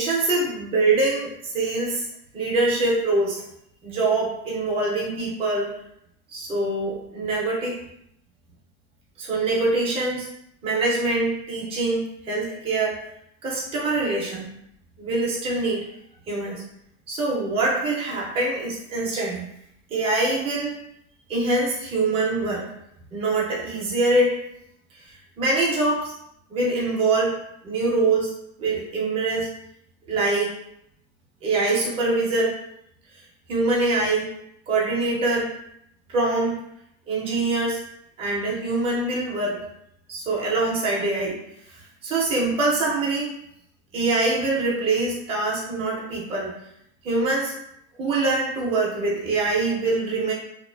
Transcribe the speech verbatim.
Relationship building, sales, leadership roles, job involving people. So negative, so negotiations, management, teaching, healthcare, customer relation will still need humans. So what will happen is instant. A I will enhance human work, not easier it. Many jobs will involve new roles will emerge like A I supervisor, human A I coordinator, prompt engineers, and a human will work so alongside A I. So simple summary: A I will replace tasks, not people. Humans who learn to work with A I will remain